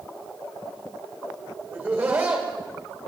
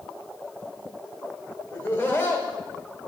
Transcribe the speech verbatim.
(no speech)